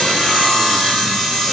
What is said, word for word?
(no speech)